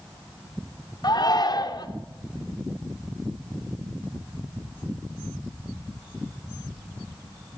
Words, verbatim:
(no speech)